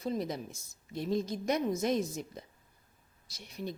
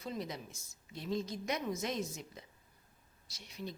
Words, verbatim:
فول مدمس جميل جدا وزي الزبدة. شايفين